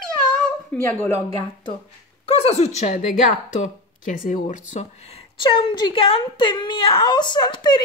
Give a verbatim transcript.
Miau, miagolò Gatto. Cosa succede, Gatto? Chiese Orso. C'è un gigante miau salterino